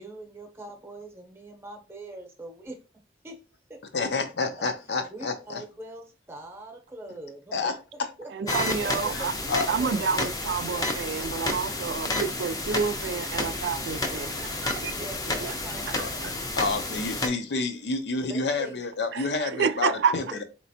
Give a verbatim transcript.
You and your Cowboys and me and my Bears, so we we might well start a club. Antonio, I, I'm a Dallas Cowboys fan, but I'm also a Pittsburgh Steelers fan and a Falcons fan. Uh, you see, you you you had me you had me about a tenth of that.